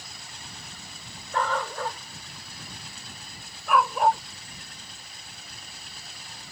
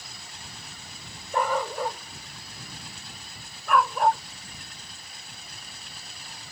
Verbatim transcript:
(no speech)